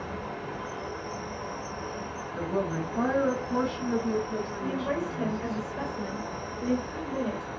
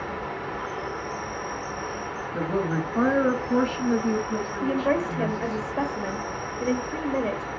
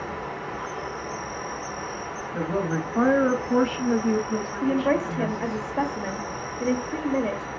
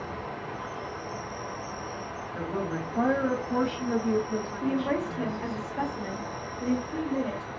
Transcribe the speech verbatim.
It will require a portion of the We equipment embraced him as a necessary. specimen within three minutes.